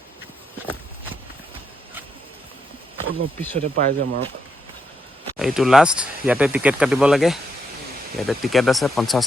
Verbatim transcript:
অলপ পিছতে পাই যাম আৰু এইটো লাষ্ট ইয়াতে টিকেট কাটিব লাগে ইয়াতে টিকেট আছে পঞ্চাছ